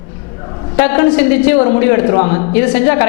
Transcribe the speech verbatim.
டக்குன்னு சிந்திச்சு ஒரு முடிவு எடுத்துருவாங்க. இது செஞ்சால்